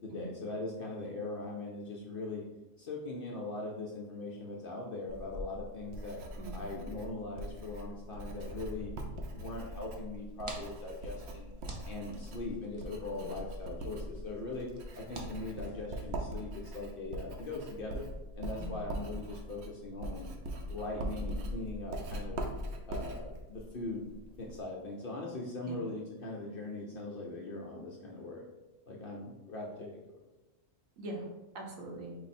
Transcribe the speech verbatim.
the day. So that is kind of the era I'm in, is just really soaking in a lot of this information that's out there about a lot of things that I normalized for the longest time that really weren't helping me properly digest and sleep and just overall lifestyle choices. So really, I think for me, digestion and sleep is like a, uh, it goes together, and that's why I'm really just focusing on lightening and cleaning up kind of uh, the food side of things. So honestly, similarly to kind of the journey, it sounds like that you're on this kind of work, like I'm gravitating to it. Yeah, absolutely.